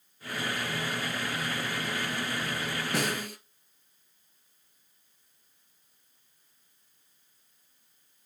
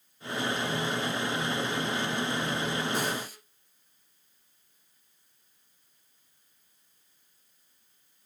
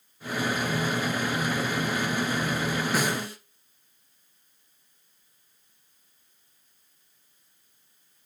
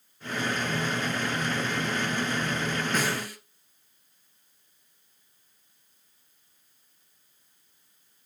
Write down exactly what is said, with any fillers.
(no speech)